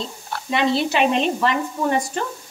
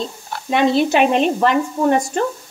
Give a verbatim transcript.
ನಾನು ಈ ಟೈಮಲ್ಲಿ ಒಂದು ಸ್ಪೂನ್ ಅಷ್ಟು